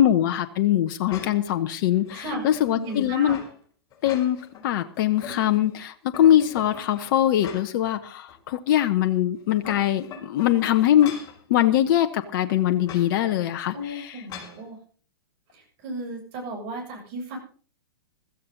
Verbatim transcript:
หมูอะค่ะ เป็นหมูซ้อนกัน สอง ชิ้น ค่ะ รู้สึกว่าเห็นภกินแล้วามันพ เต็มปากเต็มคำ แล้วก็มีซอส Truffle อีก รู้สึกว่าทุกอย่างมัน มันกลาย มันทำให้วันแย่ ๆ กลับกลายเป็นวันดี ๆ ได้เลยอะค่ะ โอ้โฮ คือจะบอกว่าจากที่ฟัง